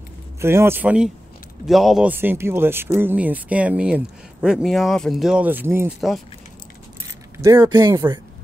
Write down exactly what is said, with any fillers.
So you know what's funny? All those same people that screwed me and scammed me and ripped me off and did all this mean stuff, they're paying for it.